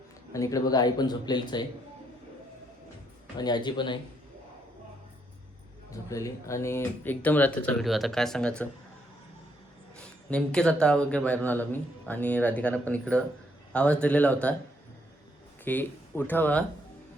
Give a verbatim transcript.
आणि इकडे बघा आई पण झोपलेलीच आहे आणि आजी पण आहे झोपलेली. आणि एकदम रात्रीचा व्हिडिओ, आता काय सांगायचं. नेमकेच आता वगैरे बाहेरून आलो मी आणि राधिकानं पण इकडं आवाज दिलेला होता की उठावा